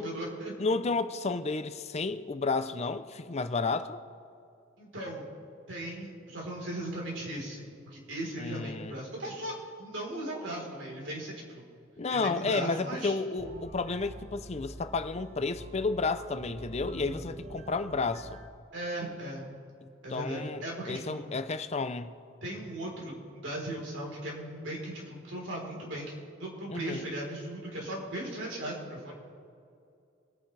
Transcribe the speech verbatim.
Não tem uma opção dele sem o braço, não? Fique mais barato? Então, tem, só que eu não sei se é exatamente esse. Porque esse ele já vem com o braço. Eu Hum. posso só não usar o braço também. Ele vem ser tipo. Ele vem Não, com o é, mas braço, é porque o, mas. o, o problema é que, tipo assim, você tá pagando um preço pelo braço também, entendeu? E aí você vai ter que comprar um braço. É, é. É Então, verdade. É porque, essa tipo, é a questão. tem um outro da Zero Sound que é um bem que, tipo, tu não fala muito bem. Que no, no preço Uhum. ele é absurdo, que é só menos de trezentos reais o microfone.